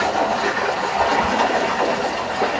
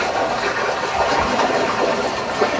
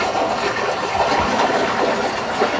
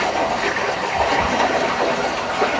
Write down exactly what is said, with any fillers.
(no speech)